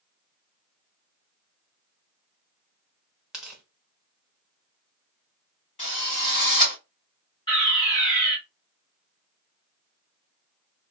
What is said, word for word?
(no speech)